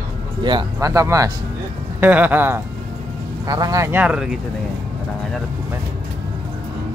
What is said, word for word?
Ya, mantap Mas. Karanganyar gitu nih. Karanganyar Bumen.